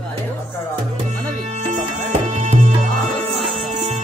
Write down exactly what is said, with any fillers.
మనవి